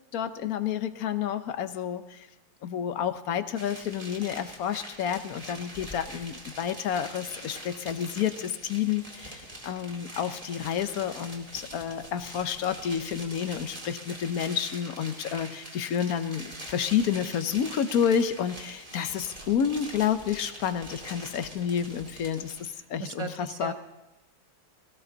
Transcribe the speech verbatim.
dort in Amerika noch, also wo auch weitere Phänomene erforscht werden und dann geht da 'n weiteres spezialisiertes Team, ähm, auf die Reise und, äh, erforscht dort die Phänomene und spricht mit den Menschen und, äh, die führen dann verschiedene Versuche durch und das ist unglaublich spannend. Ich kann das echt nur jedem empfehlen. Das ist echt Das hört sich sehr unfassbar.